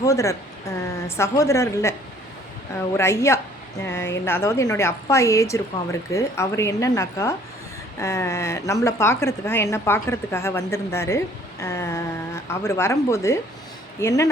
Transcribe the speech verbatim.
சகோதரர் சகோதரர் இல்லை ஒரு ஐயா என்ன, அதாவது என்னுடைய அப்பா ஏஜ் இருக்கும் அவருக்கு. அவர் என்னன்னாக்கா நம்மளை பார்க்குறதுக்காக என்ன பார்க்குறதுக்காக வந்திருந்தார். அவர் வரும்போது என்ன